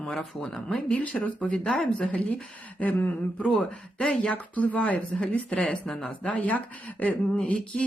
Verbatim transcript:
марафона. Ми більше розповідаємо взагалі про те, як впливає взагалі стрес на нас, да? як, які